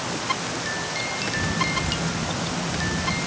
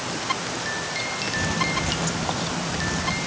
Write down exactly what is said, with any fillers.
(no speech)